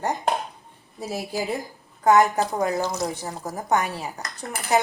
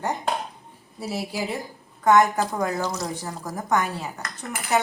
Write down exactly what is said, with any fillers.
ഇതിലേക്ക് ഒരു കാൽ കപ്പ് വെള്ളവും കൂടെ ഒഴിച്ച് നമുക്കൊന്ന് പാനിയാക്കാം. ചുമ്മാ